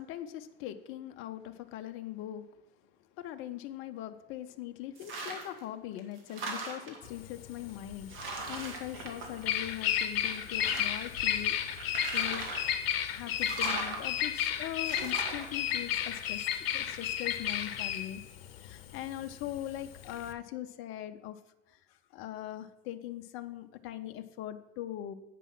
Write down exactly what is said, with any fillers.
Sometimes just taking out of a coloring book or arranging my workspace neatly feels like a hobby in itself because it resets my mind. And if I saw suddenly my painting to a small field, like happy paint, or which uh, instantly creates a stress, stressless mind for me. And also, like uh, as you said, of uh, taking some tiny effort to